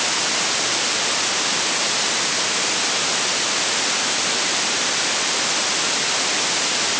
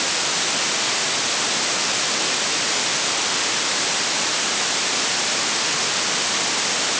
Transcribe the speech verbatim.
(no speech)